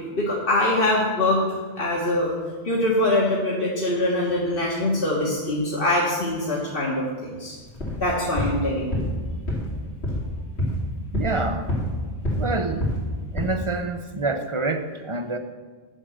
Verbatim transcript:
because I have worked as a tutor for underprivileged children under the National Service Scheme, so I've seen such kind of things. That's why I'm telling you. Yeah, well, in a sense, that's correct. And uh,